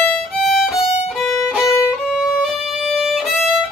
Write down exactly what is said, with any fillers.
(no speech)